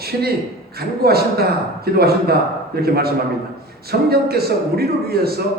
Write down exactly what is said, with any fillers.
신이 간구하신다, 기도하신다 이렇게 말씀합니다. 성령께서 우리를 위해서